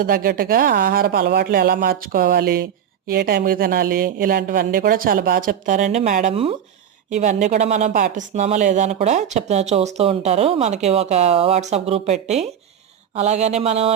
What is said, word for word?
తగ్గట్టుగా ఆహారపు అలవాట్లు ఎలా మార్చుకోవాలి, ఏ టైంకి తినాలి, ఇలాంటివన్నీ కూడా చాలా బాగా చెప్తారండి మేడం. ఇవన్నీ కూడా మనం పాటిస్తున్నామా లేదా అని కూడా చెప్తా చూస్తూ ఉంటారు మనకి ఒక వాట్సాప్ గ్రూప్ పెట్టి. అలాగని మనం